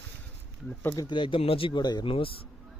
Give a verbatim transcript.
प्रकृतिलाई एकदम नजिकबाट हेर्नुहोस्।